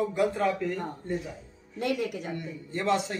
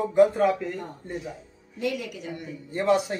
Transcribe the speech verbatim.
गलत राह पे ले जाए, नहीं लेके जाते। ये बात सही